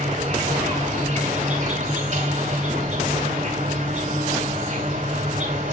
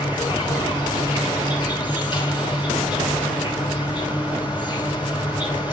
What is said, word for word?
(no speech)